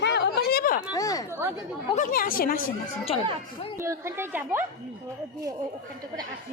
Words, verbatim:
হ্যাঁ ওই পাশে যাবো ওখানে আসেন আসেন আসেন চলো ওখানটায় যাবো ওখানটা করে আসি